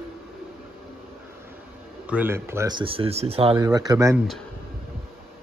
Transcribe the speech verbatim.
Brilliant place this is. It's highly recommend.